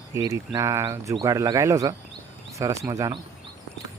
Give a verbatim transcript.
એ રીતના જુગાડ લગાવેલો છે સરસ મજાનો.